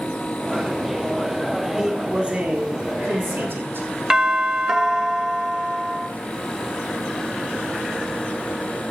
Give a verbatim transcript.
It was a conceited.